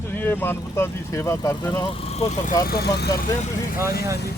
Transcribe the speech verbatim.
ਤੁਸੀਂ ਇਹ ਮਾਨਵਤਾ ਦੀ ਸੇਵਾ ਕਰਦੇ ਰਹੋ। ਕੋਈ ਸਰਕਾਰ ਤੋਂ ਮੰਗ ਕਰਦੇ ਹੋ ਤੁਸੀਂ? ਹਾਂਜੀ ਹਾਂਜੀ